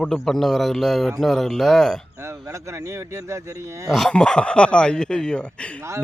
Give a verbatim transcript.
போட்டு பண்ண விறகுல வெட்டின விறகுல விளக்குறேன் நீ வெட்டி இருந்தா தெரியும். ஆமா ஐயோ